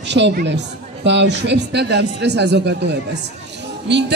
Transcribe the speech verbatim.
მშობლებს, ბავშვებს და დამსწრე საზოგადოებას.